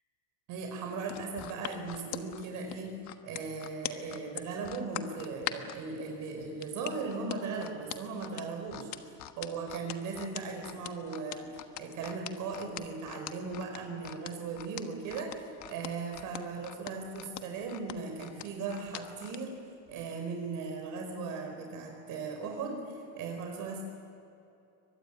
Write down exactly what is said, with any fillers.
هي حمراء الأسد بقى المصريين كده إيه، آه، اتغلبوا هم في ال- ال- الظاهر إن هم اتغلبوا، بس هم ما اتغلبوش. هو كان لازم بقى يسمعوا آه، كلام القائد ويتعلموا بقى من الغزوة دي وكده. آه، فالرسول عليه الصلاة والسلام كان في جرحى كتير آه، من الغزوة بتاعت آه، أحد. آه، فالرسول